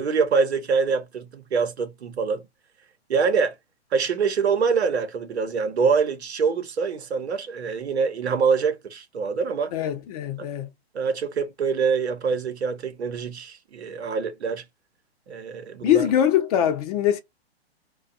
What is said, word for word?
Öbür yapay zekâya da yaptırdım, kıyaslattım falan. Yani haşır neşir olmayla alakalı biraz yani doğayla iç içe olursa insanlar e, yine ilham alacaktır doğadan ama Evet, evet, evet. daha çok hep böyle yapay zeka, teknolojik e, aletler e, Biz bunlar gördük daha bizim nesil